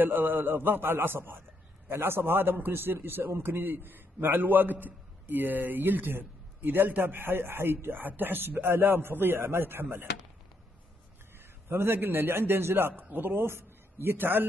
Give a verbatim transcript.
الضغط على العصب هذا. العصب هذا ممكن يصير ممكن مع الوقت يلتهب، إذا التهب حتحس بآلام فظيعة ما تتحملها. فمثلا قلنا اللي عنده انزلاق غضروف يتعلم